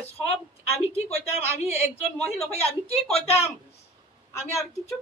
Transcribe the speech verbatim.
সব আমি কি কইতাম আমি একজন মহিলা ভাই আমি কি কইতাম আমি আর কিছু